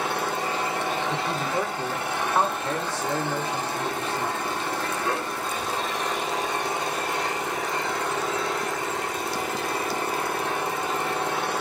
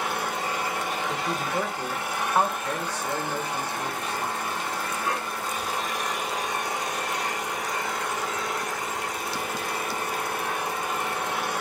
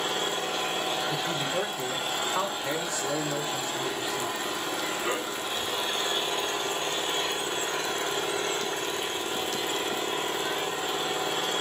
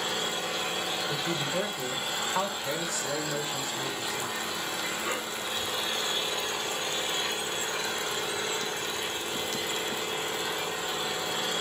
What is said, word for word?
Confusing earthly, how can slow motion be perceived?